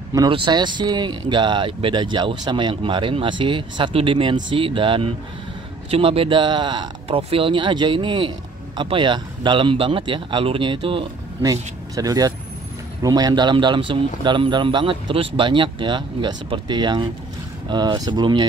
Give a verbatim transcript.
Menurut saya sih nggak beda jauh sama yang kemarin, masih satu dimensi dan cuma beda profilnya aja. Ini apa ya, dalam banget ya alurnya itu, nih bisa dilihat lumayan dalam-dalam dalam-dalam banget, terus banyak ya, nggak seperti yang uh, sebelumnya